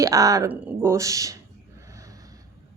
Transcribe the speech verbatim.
আর গোশ।